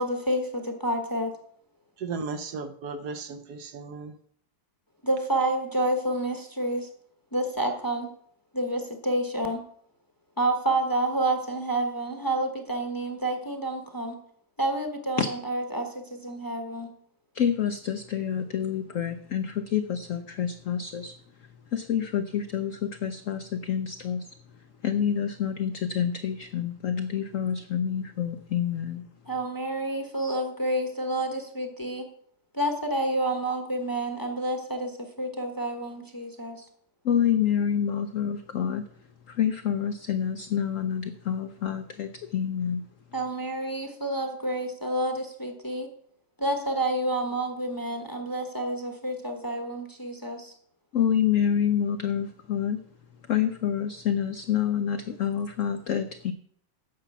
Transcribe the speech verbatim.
The faithful departed. Through the mercy of God, rest in peace. Amen. The five joyful mysteries. The second, the visitation. Our Father, who art in heaven, hallowed be thy name. Thy kingdom come, thy will be done on earth as it is in heaven. Give us this day our daily bread, and forgive us our trespasses, as we forgive those who trespass against us. And lead us not into temptation, but deliver us from evil. Amen. Hail Mary, full of grace, the Lord is with thee. Blessed are you among women, and blessed is the fruit of thy womb, Jesus. Holy Mary, Mother of God, pray for us sinners, now and at the hour of our death. Amen. Hail Mary, full of grace, the Lord is with thee. Blessed are you among women, and blessed is the fruit of thy womb, Jesus. Holy Mary, Mother of God, pray for us sinners, now and at the hour of our death. Amen.